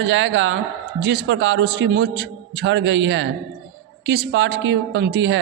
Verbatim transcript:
जाएगा जिस प्रकार उसकी मूंछ झड़ गई है। किस पाठ की पंक्ति है?